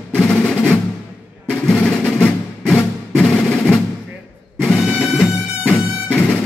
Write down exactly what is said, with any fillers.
(no speech)